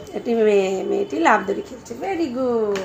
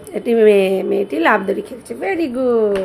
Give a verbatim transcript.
এটি মেয়ে মেয়েটি লাফ দিয়ে খেলছে। Very good.